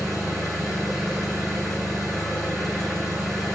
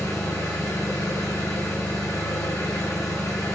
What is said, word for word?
(no speech)